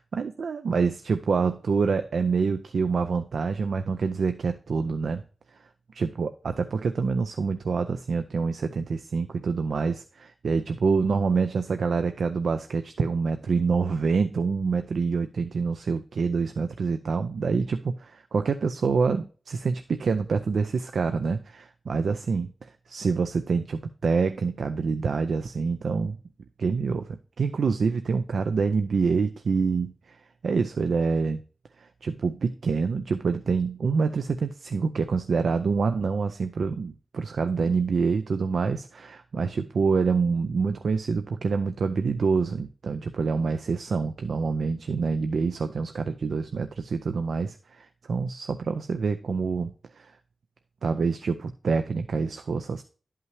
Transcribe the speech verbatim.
Mas, né, mas tipo, a altura é meio que uma vantagem, mas não quer dizer que é tudo, né? Tipo, até porque eu também não sou muito alto assim, eu tenho um e setenta e cinco e tudo mais. E aí, tipo, normalmente essa galera que é do basquete tem um metro e noventa, um metro e oitenta e não sei o que, dois metros e tal. Daí, tipo, qualquer pessoa se sente pequeno perto desses caras, né? Mas assim, se você tem, tipo, técnica, habilidade assim, então, game over. Que inclusive tem um cara da N B A que é isso, ele é tipo, pequeno, tipo, ele tem um metro e setenta e cinco que é considerado um anão, assim, para os caras da N B A e tudo mais, mas, tipo, ele é mu- muito conhecido porque ele é muito habilidoso, então, tipo, ele é uma exceção, que normalmente na N B A só tem uns caras de dois metros e tudo mais, então, só para você ver como, talvez, tipo, técnica e esforço